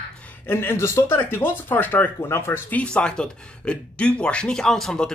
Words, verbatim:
En, en det står direkt i gång första ark och när först fif sagt att du var inte ensam att